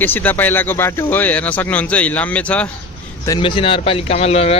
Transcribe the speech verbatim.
सीता पाइलाको बाटो हो हेर्न सक्नुहुन्छ हिलाम्मे छ धनबेसी नगरपालिकामा